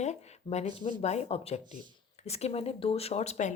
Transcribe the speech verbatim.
है management by objective. इसके मैंने दो शॉर्ट्स पहले